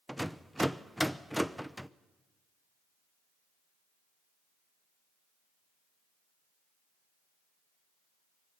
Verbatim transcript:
(no speech)